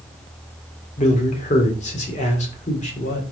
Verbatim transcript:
Mildred heard Sissy ask who she was.